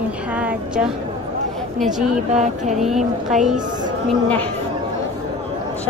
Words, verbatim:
الحاجة نجيبة كريم قيس من نحف.